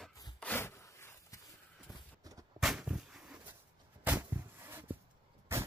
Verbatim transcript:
(no speech)